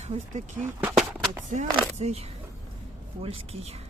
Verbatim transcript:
ось такий, а це ось цей польський